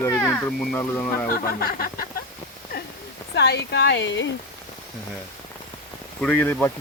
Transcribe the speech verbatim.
नंतर मुन्नारला जाणार आहोत आम्ही. साई काय कुठे गेले बाकी